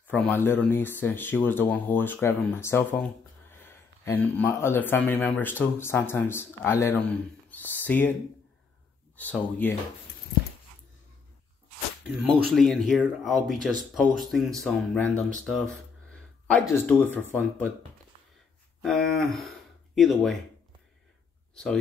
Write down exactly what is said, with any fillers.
from my little niece, since she was the one who was grabbing my cell phone. And my other family members too. Sometimes I let them see it. So yeah. Mostly in here, I'll be just posting some random stuff. I just do it for fun, but uh, either way. So